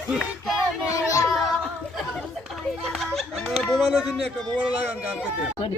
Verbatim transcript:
বোমানো দিন একটা বোমানো লাগান গান করতে